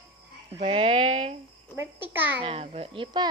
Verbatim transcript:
Ber bertikai. Nah, ber,